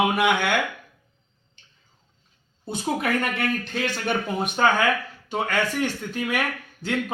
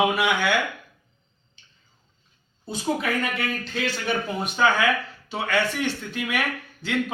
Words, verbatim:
भावना है उसको कहीं ना कहीं ठेस अगर पहुंचता है तो ऐसी स्थिति में जिन